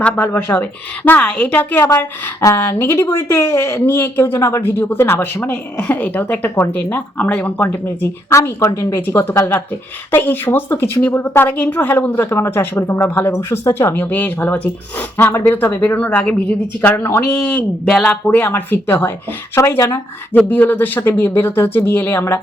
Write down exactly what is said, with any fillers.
ভাব ভালোবাসা হবে না, এটাকে আবার নেগেটিভ ওয়েতে নিয়ে কেউ যেন আবার ভিডিও করতে না বসে, মানে এটাও তো একটা কন্টেন্ট না, আমরা যেমন কন্টেন্ট পেয়েছি, আমি কন্টেন্ট পেয়েছি গতকাল রাত্রে, তাই এই সমস্ত কিছু নিয়ে বলবো। তার আগে ইন্ট্রো। হ্যালো বন্ধুরা, কেমন আছো? আশা করি তোমরা ভালো এবং সুস্থ আছো, আমিও বেশ ভালো আছি। হ্যাঁ, আমার বেরোতে হবে, বেরোনোর আগে ভিডিও দিচ্ছি কারণ অনেক বেলা করে আমার ফিরতে হয়। সবাই জানো যে বিএলওদের সাথে বেরোতে হচ্ছে, বিএলএ আমরা